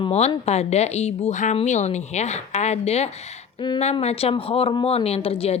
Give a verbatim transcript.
Hormon pada ibu hamil nih ya. Ada enam macam hormon yang terjadi